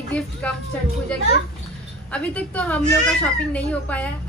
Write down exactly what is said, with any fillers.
Gift कम छठ पूजा gift. अभी तक तो हम लोग का शॉपिंग नहीं हो पाया,